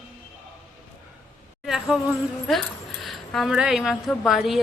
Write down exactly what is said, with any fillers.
দেখো বন্ধুরা, আমরা এইমাত্র বাড়ি